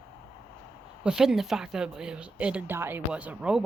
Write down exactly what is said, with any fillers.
Within the fact that it, was, it that it was a robot.